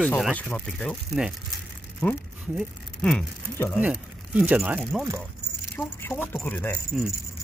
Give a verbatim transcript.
騒がしくなってきたよ。ねえ。うん？え？うん。いいんじゃない？ね。いいんじゃない？なんだ？ひょひょこっとくるね。うん。